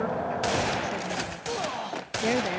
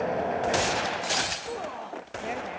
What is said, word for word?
There, there.